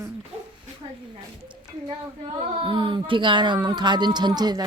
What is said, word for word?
음, 비가 안 오면 가든 전체에다